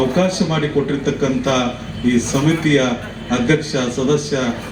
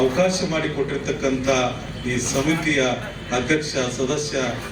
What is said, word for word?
ಅವಕಾಶ ಮಾಡಿಕೊಟ್ಟಿರ್ತಕ್ಕಂಥ ಈ ಸಮಿತಿಯ ಅಧ್ಯಕ್ಷ ಸದಸ್ಯ